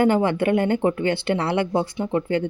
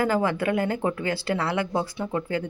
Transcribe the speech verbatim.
ನಾವು ಅದರಲ್ಲೇ ಕೊಟ್ವಿ ಅಷ್ಟೇ, ನಾಲ್ಕು ಬಾಕ್ಸ್ನ ಕೊಟ್ವಿ. ಅದು